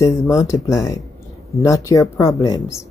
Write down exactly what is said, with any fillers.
blessings multiply, not your problems.